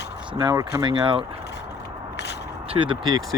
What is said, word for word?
So now we're coming out to the P X C